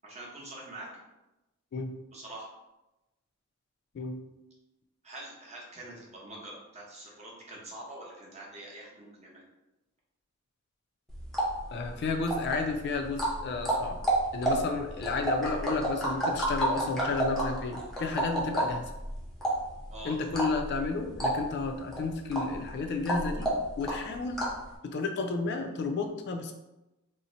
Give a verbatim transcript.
عشان اكون صريح معك مم. بصراحه، مم. هل هل كانت البرمجه بتاعت السيرفرات دي كانت صعبه ولا كانت عاديه اي حد ممكن يعملها؟ آه، فيها جزء عادي وفيها جزء آه، صعب. ان مثلا اللي عايز اقول لك اقول لك مثلا ممكن تشتغل اصلا بالشغل ده من فين، في حاجات بتبقى جاهزه. انت اه. كل اللي هتعمله انك انت هت- هتمسك ال- الحاجات الجاهزه دي وتحاول بطريقه ما تربطها بس